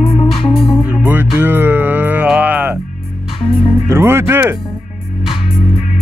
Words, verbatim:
Турботы! Турботы!